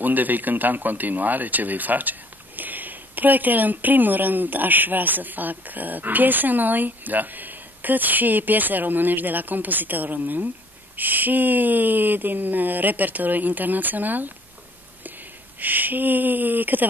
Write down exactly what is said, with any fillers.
Unde vei cânta în continuare? Ce vei face? Proiectele, în primul rând, aș vrea să fac uh, piese noi, da. cât și piese românești de la compozitor român și din uh, repertoriul internațional și câteva